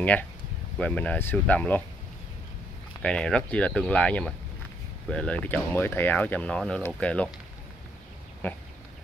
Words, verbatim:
nha. Về mình uh, sưu tầm luôn. Cây này rất chi là tương lai nha mà. Về lên cái chậu mới thay áo cho nó nữa là ok luôn.